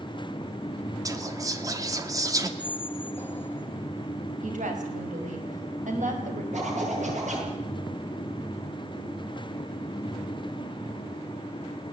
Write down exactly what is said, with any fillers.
He dressed quickly and left the room.